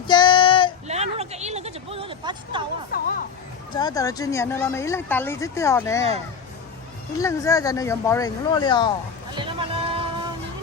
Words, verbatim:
Chơi. Lá nó cái ít là cái chụp bố được bắt tàu à. Giờ tao là chuyên nghiệp nữa là mấy lần tali thích theo nè. Ít lần giờ giờ nó dùng bảo rình luôn liền.